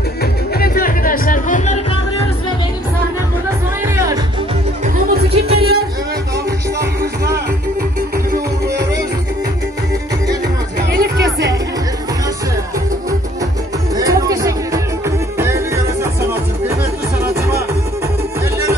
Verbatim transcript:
Evet arkadaşlar, kolları kaldırıyoruz ve benim sahnem burada sona eriyor. Umut'u kim veriyor? Evet, alkışlarımızla kimi uğurluyoruz? Elif Kese. Elif Kese. Çok teşekkür ederim. Değerli yöresel sanatçı, kıymetli sanatçıma